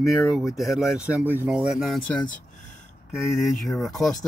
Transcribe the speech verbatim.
mirror with the headlight assemblies and all that nonsense. Okay, there's your cluster.